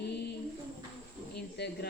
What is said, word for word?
Integral